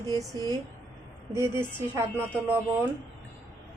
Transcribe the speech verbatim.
দিয়েছি, দিয়ে দিচ্ছি স্বাদ মতো লবণ,